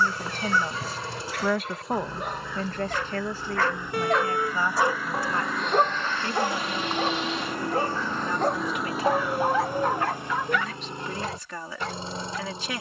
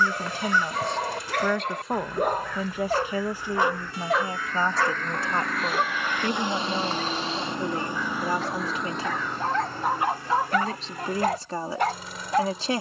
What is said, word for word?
within ten months, whereas before, when dressed carelessly and with my hair plastered in a tight coil, even not knowing what the doctor would ask them to attend, and lips of brilliant scarlet, and a chest